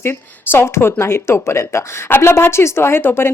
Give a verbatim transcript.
Soft होत नाही तोपर्यंत. आपला भात शिजतो आहे तोपर्यंत